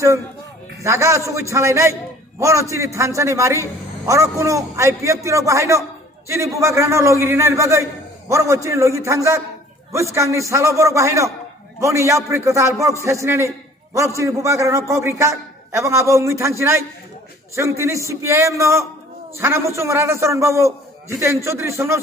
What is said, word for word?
जों जागा सुगै सालायनाय बन चिनि थानसानि मारि अर कोनो आईपीएफ तिराव बाहायनो चिनि बुबाग्रानो लगिरिनानि बागै बरं चिनि लगी थांजाक बुसकांनि सालो बरं बाहायनो बनि याप्रि कथाल बरं सेसिनानि बरं चिनि बुबाग्रानो कग्रिका एवं आबो उंगि थांसिनाय जों तिनि सीपीआईएम नो साना मुसुं राधाचरण बाबू जितेन चौधरी